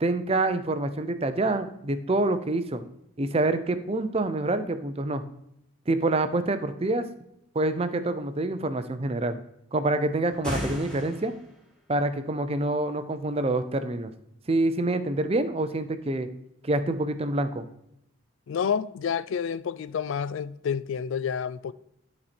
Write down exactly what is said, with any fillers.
tenga información detallada de todo lo que hizo y saber qué puntos a mejorar y qué puntos no. Tipo las apuestas deportivas, pues más que todo, como te digo, información general, como para que tengas como una pequeña diferencia, para que como que no, no confunda los dos términos. ¿Sí, sí me voy a entender bien o sientes que quedaste un poquito en blanco? No, ya quedé un poquito más, en- te entiendo ya un poco.